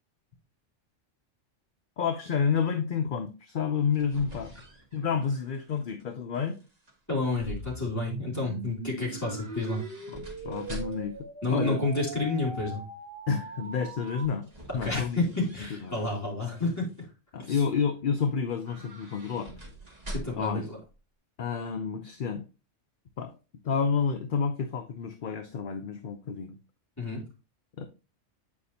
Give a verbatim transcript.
Olá, Cristiano, ainda bem que te encontro. Precisava mesmo, pá, trocar umas ideias contigo, está tudo bem? Alô, Henrique, está tudo bem? Então, o que, é que é que se passa? Diz lá. Ótimo, amigo. Não, não Olha, cometeste crime nenhum, pois não? desta vez não. Ok. Não, não digo. Vá lá, vá lá. Eu, eu, eu sou perigoso, mas sempre me controlar. Eu também, diz Olha, lá. ah, Cristiano, pá, estava estava aqui a falar com os meus colegas de trabalho mesmo há um bocadinho. Uhum.